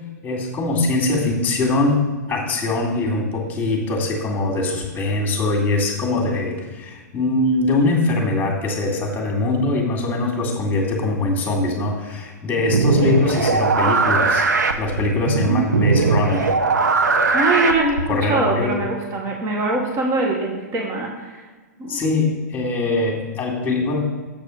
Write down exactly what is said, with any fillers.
Es como ciencia ficción, acción y un poquito así como de suspenso y es como de, mm, de una enfermedad que se desata en el mundo y más o menos los convierte como en zombies, ¿no? De estos libros se hicieron películas. Las películas se llaman Maze Runner, No, no lo he correr a escuchado, pero me morir. gusta, me, me va gustando el, el tema. Sí, eh, al pri- bueno,